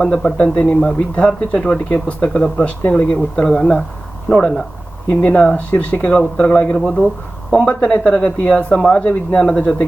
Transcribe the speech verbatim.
ಸಂಬಂಧಪಟ್ಟಂತೆ ನಿಮ್ಮ ವಿದ್ಯಾರ್ಥಿ ಚಟುವಟಿಕೆ ಪುಸ್ತಕದ ಪ್ರಶ್ನೆಗಳಿಗೆ ಉತ್ತರಗಳನ್ನು ನೋಡೋಣ. ಹಿಂದಿನ ಶೀರ್ಷಿಕೆಗಳ ಉತ್ತರಗಳಾಗಿರ್ಬೋದು. ಒಂಬತ್ತನೇ ತರಗತಿಯ ಸಮಾಜ ವಿಜ್ಞಾನದ ಜೊತೆಗೆ